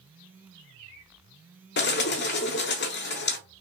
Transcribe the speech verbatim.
(no speech)